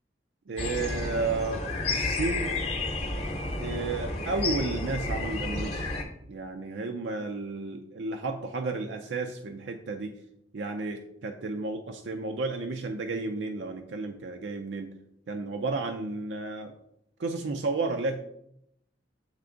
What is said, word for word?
آه، الصين آه، أول ناس عملوا أنيميشن، يعني هم ال- اللي حطوا حجر الأساس في الحتة دي. يعني كانت المو... أصل موضوع الأنيميشن ده جاي منين؟ لو هنتكلم ك- جاي منين، كان عبارة عن آه، قصص مصورة،